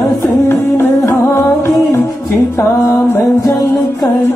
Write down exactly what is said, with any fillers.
सिर में हागी चिता में जल कर